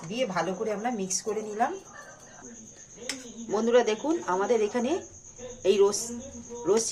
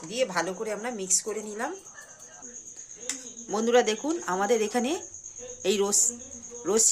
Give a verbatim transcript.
দিয়ে ভালো করে আমরা মিক্স করে নিলাম। বন্ধুরা দেখুন আমাদের এখানে এই রোজ রোজ